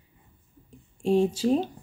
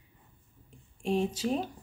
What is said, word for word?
A G